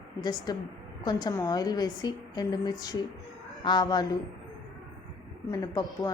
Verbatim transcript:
just కొంచెం oil వేసి ఎండుమిర్చి, ఆవాలు, మినపప్పు